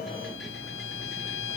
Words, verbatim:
(no speech)